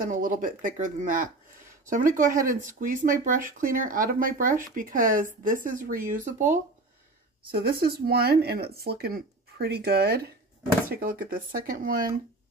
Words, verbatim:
them a little bit thicker than that. So I'm going to go ahead and squeeze my brush cleaner out of my brush because this is reusable. So this is one and it's looking pretty good. Let's take a look at the second one.